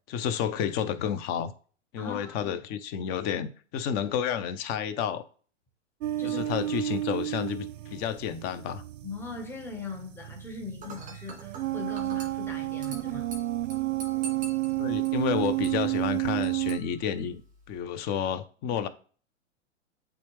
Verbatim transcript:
就是说可以做得更好，因为它的剧情有点就是能够让人猜到，就是它的剧情走向就比比较简单吧。哦，这个样子啊，就是你可能是会更喜欢复杂一点的，对吗？对，因为我比较喜欢看悬疑电影，比如说诺兰